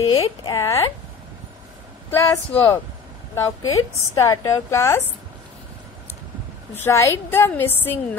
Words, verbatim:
eight and classwork. Now kids, start our class. Write the missing